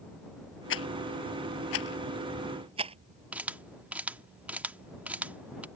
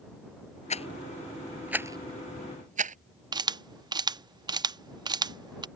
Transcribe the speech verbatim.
(no speech)